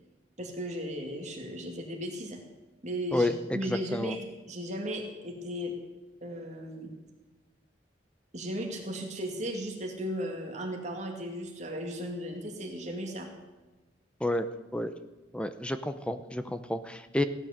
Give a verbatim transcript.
Parce que j'ai je j'ai fait des bêtises. Mais Oui, j mais j'ai exactement. jamais j'ai jamais été, hem j'ai jamais eu t reçu de fessée juste parce que, heu, un de mes parents était juste avait juste envie de me donner une fessée, j'ai jamais eu ça. Ouais, ouais, ouais, je comprends, je comprends et